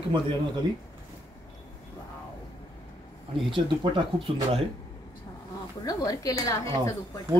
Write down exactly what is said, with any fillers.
मध्ये येणार खाली आणि ह्याचा दुपट्टा खूप सुंदर आहे, पूर्ण वर्क केलेला आहे ह्याचा दुपट्टा.